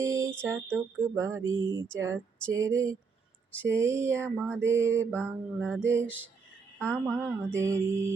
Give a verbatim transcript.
চাতক বাড়ি যাচ্ছে রে, সেই আমাদের বাংলাদেশ আমাদেরই।